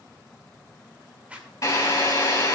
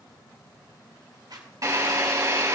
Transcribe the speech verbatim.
(no speech)